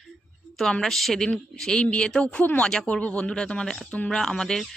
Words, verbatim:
তো আমরা সেদিন সেই বিয়েতেও খুব মজা করব বন্ধুরা, তোমাদের তোমরা আমাদের